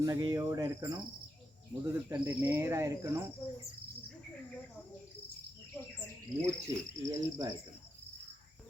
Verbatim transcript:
புன்னகையோடு இருக்கணும், முதுகுத்தண்டு நேராக இருக்கணும், மூச்சு இயல்பாக இருக்கணும்.